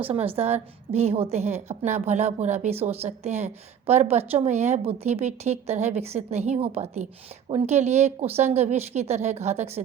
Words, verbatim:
समझदार भी होते हैं, अपना भला बुरा भी सोच सकते हैं, पर बच्चों में यह बुद्धि भी ठीक तरह विकसित नहीं हो पाती। उनके लिए कुसंग विष की तरह घातक सिद्ध